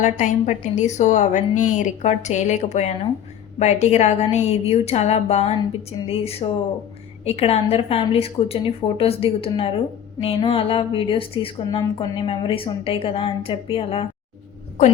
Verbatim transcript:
చాలా టైం పట్టింది, సో అవన్నీ రికార్డ్ చేయలేకపోయాను. బయటికి రాగానే ఈ వ్యూ చాలా బాగా అనిపించింది. సో ఇక్కడ అందరు ఫ్యామిలీస్ కూర్చొని ఫొటోస్ దిగుతున్నారు. నేను అలా వీడియోస్ తీసుకుందాం, కొన్ని మెమరీస్ ఉంటాయి కదా అని చెప్పి అలా